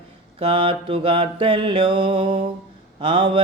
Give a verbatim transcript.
കാത്തുകാത്തല്ലോ. അവർ